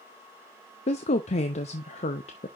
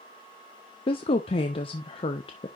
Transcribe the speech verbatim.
Physical pain doesn't hurt, but